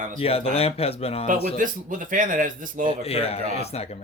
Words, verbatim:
On this yeah, the lamp has been on. But with so. this, with a fan that has this low of a current yeah, draw, it's not gonna.